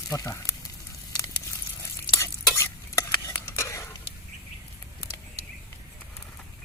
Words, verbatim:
পটা